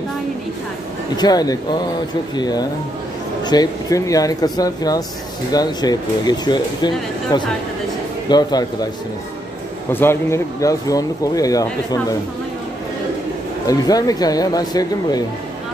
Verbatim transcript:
Daha yeni iki aylık. İki aylık. Aa çok iyi ya. Şey bütün yani kasa finans sizden şey yapıyor, geçiyor. Bütün evet, dört kasa, arkadaşız. Dört arkadaşsınız. Pazar günleri biraz yoğunluk oluyor ya hafta evet, sonları. Hafta sonu yoğunluk. E, güzel mekan ya, ben sevdim burayı.